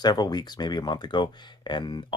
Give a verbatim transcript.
several weeks, maybe a month ago, and